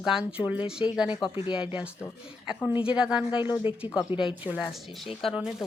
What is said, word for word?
গান চললে সেই গানে কপিরাইট আসতো, এখন নিজেরা গান গাইলেও দেখছি কপিরাইট চলে আসছে। সেই কারণে তো